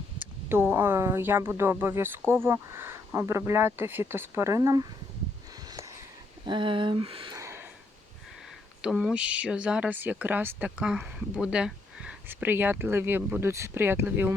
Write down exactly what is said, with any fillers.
то я буду обов'язково обробляти фітоспорином, тому що зараз якраз така буде сприятливі, будуть сприятливі умови.